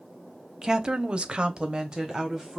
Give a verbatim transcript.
Catherine was complimented out of